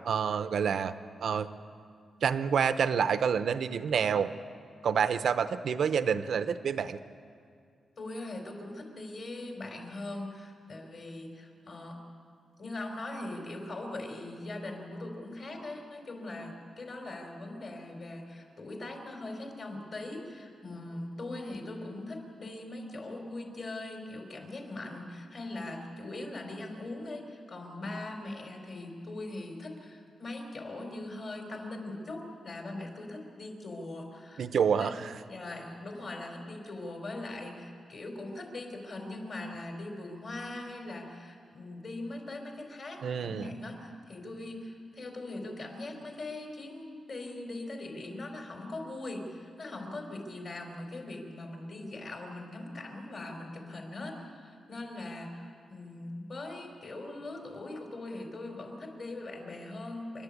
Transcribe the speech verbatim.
Ờ, gọi là, ờ, tranh qua tranh lại coi là nên đi điểm nào. Còn bà thì sao? Bà thích đi với gia đình hay là thích với bạn? Tôi á thì tôi cũng thích đi với bạn hơn, tại vì ờ, như ông nói thì kiểu khẩu vị gia đình của tôi cũng khác ấy, nói chung là cái đó là vấn đề về tuổi tác nó hơi khác nhau một tí. Ừm, tôi thì tôi cũng thích đi mấy chỗ vui chơi kiểu cảm giác mạnh, hay là chủ yếu là đi ăn uống ấy, còn ba mẹ thì tôi thì thích mấy chỗ như hơi tâm linh một chút, là ba mẹ tôi thích đi chùa Đi chùa hả? với dạ, đúng rồi, là thích đi chùa, với lại kiểu cũng thích đi chụp hình nhưng mà là đi vườn hoa, hay là ừ, đi mới tới mấy cái thác chẳng Ừm, hạn á. Thì tôi theo tôi thì tôi cảm giác mấy cái chuyến đi đi tới địa điểm đó nó không có vui, nó không có việc gì làm ngoài cái việc mà mình đi dạo, mình ngắm cảnh và mình chụp hình hết. Nên là ừm, với kiểu lứa tuổi của tôi thì tôi vẫn thích đi với bạn bè hơn. Bạn